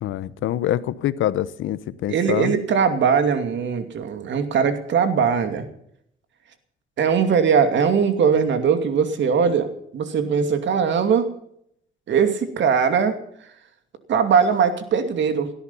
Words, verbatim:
Ah, então é complicado assim se Ele, pensar. ele trabalha muito, é um cara que trabalha. É um vereador, é um governador que você olha, você pensa, caramba, esse cara trabalha mais que pedreiro.